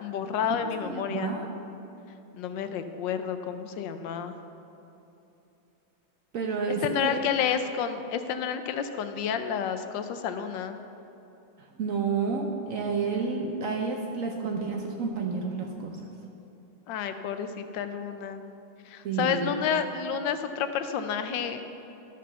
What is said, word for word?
borrado de mi memoria. No me recuerdo cómo se llamaba. Pero este no era el que le escon... este no era el que le escondía las cosas a Luna. No, a él, a ella le escondían sus compañeros las cosas. Ay, pobrecita Luna. Sí. ¿Sabes? Luna, Luna es otro personaje